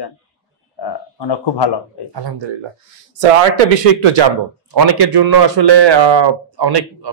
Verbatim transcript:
ওনার খুব ভালো আলহামদুলিল্লাহ। স্যার আরেকটা বিষয় একটু জানবো, অনেকের জন্য আসলে অনেক